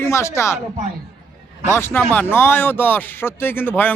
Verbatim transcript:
Master দশ number নয় ও দশ সত্যিই কিন্তু ভয়ঙ্কর।